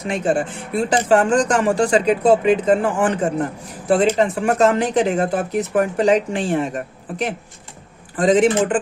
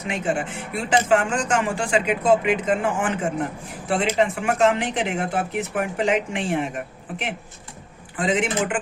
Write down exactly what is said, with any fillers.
नहीं कर रहा, क्योंकि ट्रांसफार्मर का काम होता है सर्किट को ऑपरेट करना, ऑन करना। तो अगर ये ट्रांसफार्मर काम नहीं करेगा तो आपकी इस पॉइंट पे लाइट नहीं आएगा। ओके, और अगर ये मोटर